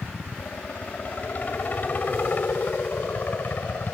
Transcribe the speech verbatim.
(no speech)